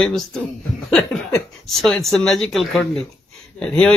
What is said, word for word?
famous too. So it's a magical Courtney. And here